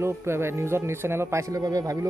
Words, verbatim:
নিউজত নিউজ চেনেলত পাইছিলোঁ বাবে ভাবিলোঁ